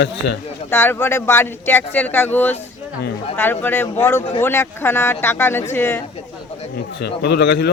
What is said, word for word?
আচ্ছা, তারপরে বাড়ির ট্যাক্সের কাগজ, তারপরে বড় ফোন একখানা, টাকা নেছে। আচ্ছা, কত টাকা ছিল?